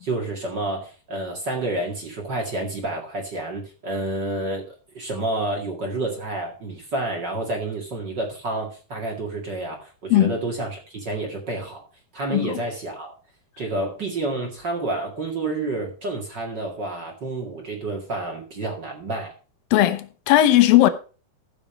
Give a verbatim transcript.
就是什么呃三个人几十块钱几百块钱，嗯、呃。什么有个热菜米饭，然后再给你送一个汤，大概都是这样。我觉得都像是提前也是备好，他们也在想这个，毕竟餐馆工作日正餐的话，中午这顿饭比较难卖。对，他如果